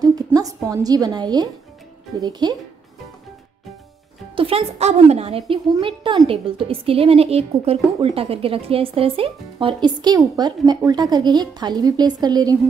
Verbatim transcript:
कितना स्पॉन्जी बना है ये ये देखिए। तो फ्रेंड्स अब हम बना रहे हैं अपनी होममेड टर्न टेबल। तो इसके लिए मैंने एक कुकर को उल्टा करके रख लिया इस तरह से, और इसके ऊपर मैं उल्टा करके ही एक थाली भी प्लेस कर ले रही हूँ।